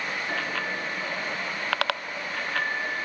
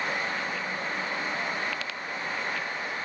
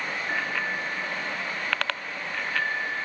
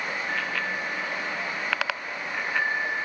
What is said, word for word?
(no speech)